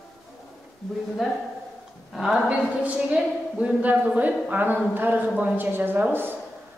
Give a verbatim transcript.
Буюмдар. Ар бир текчеге буюмдарды коюп, анын тарыхы боюнча жазабыз.